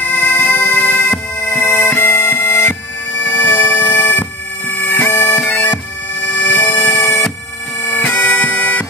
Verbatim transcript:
(no speech)